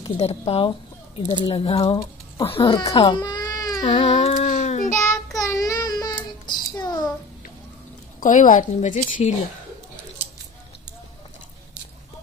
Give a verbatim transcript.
इधर पाओ, इधर लगाओ और खाओ। कोई बात नहीं बच्चे, छील लो।